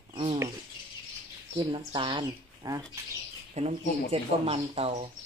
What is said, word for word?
อืมจิ้มน้ำตาลอ่ะขนมจีนเสร็จก็มันเตา